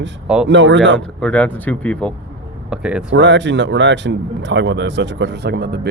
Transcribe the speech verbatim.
Oh, no, we're, we're down. To, we're down to two people. Okay, it's. We're fine. actually not. We're not actually talking about that essential question. We're talking about the big.